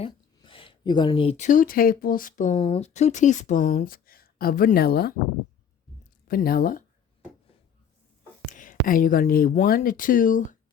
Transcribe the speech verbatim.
You're going to need two tablespoons, two teaspoons of vanilla. Vanilla. And you're going to need one to two